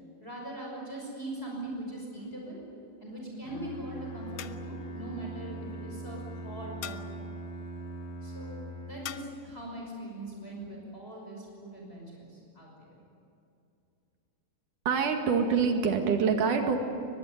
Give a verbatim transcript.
Rather, I would just eat something which is eatable and which can be called a comfort food, no matter if it is served hot or cold. So that is how my experience went with all these food adventures out there. I totally get it. Like I to-